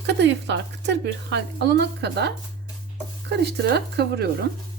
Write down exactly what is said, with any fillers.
kadayıflar kıtır bir hal alana kadar karıştırarak kavuruyorum.